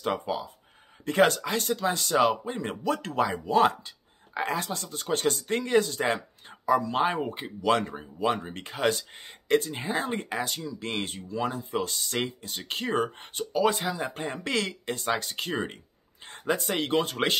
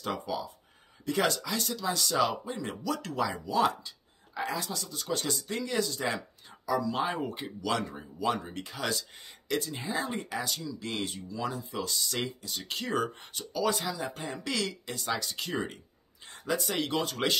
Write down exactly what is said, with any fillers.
stuff off. Because I said to myself, wait a minute, what do I want? I asked myself this question because the thing is, is that our mind will keep wondering, wondering, because it's inherently as human beings, you want to feel safe and secure. So always having that plan B is like security. Let's say you go into a relationship.